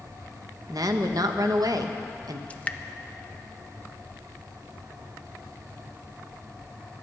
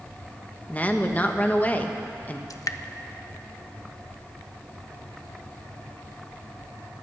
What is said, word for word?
Nan would not run away, and